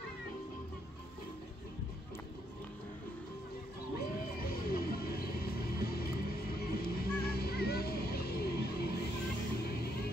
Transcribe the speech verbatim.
(no speech)